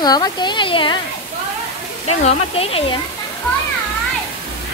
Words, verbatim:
Ngựa mắt kiến hay gì hả? Đang ngựa mắt kiến hay gì vậy?